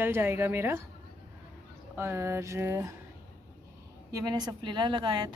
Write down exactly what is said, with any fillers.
चल जाएगा मेरा। और ये मैंने सफलीला लगाया था।